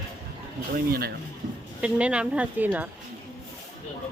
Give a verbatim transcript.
มันก็ไม่มีอะไรหรอกเป็นแม่น้ำท่าจีนเหรอ